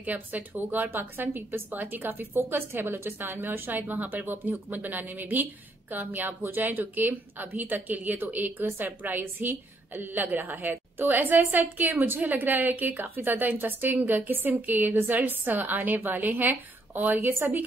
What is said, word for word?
कि अपसेट होगा और पाकिस्तान पीपल्स पार्टी काफी फोकस्ड है बलूचिस्तान में और शायद वहां पर वो अपनी हुकूमत बनाने में भी कामयाब हो जाए, जो कि अभी तक के लिए तो एक सरप्राइज ही लग रहा है। तो एज आई सेड के मुझे लग रहा है कि काफी ज्यादा इंटरेस्टिंग किस्म के रिजल्ट्स आने वाले हैं और ये सभी